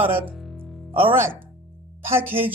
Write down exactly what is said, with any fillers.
All right, package